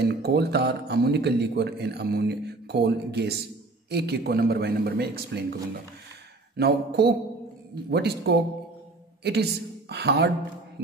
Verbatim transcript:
in coal tar ammonical liquor and ammonia coal gas. एक एक को नंबर बाय नंबर में एक्सप्लेन करूंगा. Now Coke, what is Coke? It is hard